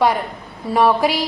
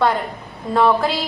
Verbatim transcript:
ਪਰ ਨੌਕਰੀ